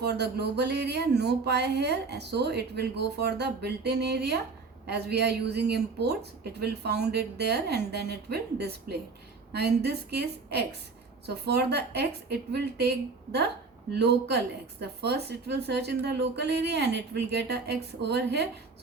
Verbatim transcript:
for the global area, no pi here, so it will go for the built-in area. As we are using imports, it will found it there and then it will display. Now in this case X, so for the X it will take the local X. The first it will search in the local area and it will get a X over here.